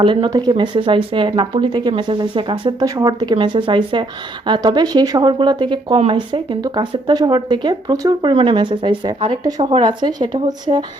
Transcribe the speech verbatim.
Salerno থেকে message আইছে, Napoli থেকে মেসেজ আইছে, কাসেত্তা শহর থেকে মেসেজ আইছে। তবে সেই শহরগুলো থেকে কম আইছে, কিন্তু কাসেত্তা শহর থেকে প্রচুর পরিমাণে মেসেজ আইছে। আরেকটা শহর আছে, সেটা হচ্ছে